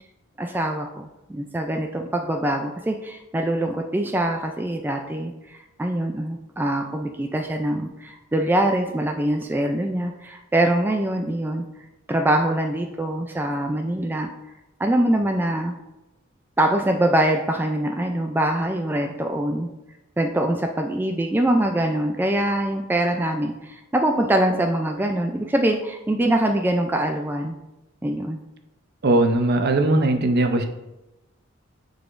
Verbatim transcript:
asawa ko sa ganitong pagbabago. Kasi nalulungkot din siya kasi dati ayun, oh, ah, kumikita siya ng dolyares, malaki yung sweldo niya. Pero ngayon, iyon, trabaho lang dito sa Manila. Alam mo naman na tapos nagbabayad pa kami ng ano, bahay, yung rent-to-own, rent-to-own sa Pag-ibig, yung mga gano'n. Kaya yung pera namin napupunta lang sa mga gano'n. Ibig sabihin, hindi na kami gano'n kaaluwan, ayun. Oo naman. Alam mo naintindihan ko si